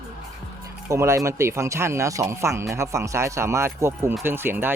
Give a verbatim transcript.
พวงมาลัยมัลติฟังก์ชันนะสองฝั่งนะครับฝั่งซ้ายสามารถควบคุมเครื่องเสียงได้